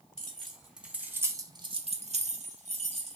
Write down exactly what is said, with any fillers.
(no speech)